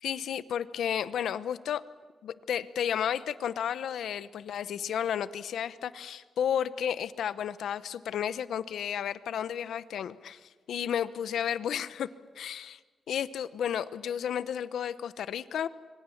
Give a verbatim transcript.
Sí, sí, porque, bueno, justo te, te llamaba y te contaba lo de pues, la decisión, la noticia esta, porque estaba, bueno, estaba súper necia con que a ver para dónde viajaba este año. Y me puse a ver, bueno, y esto, bueno, yo usualmente salgo de Costa Rica.